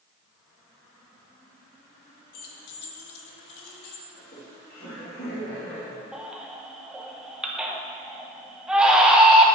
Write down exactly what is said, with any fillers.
(no speech)